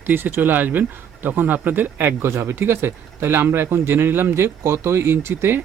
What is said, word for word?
বত্রিশে চলে আসবেন তখন আপনাদের এক গজ হবে। ঠিক আছে, তাহলে আমরা এখন জেনে নিলাম যে কত ইঞ্চিতে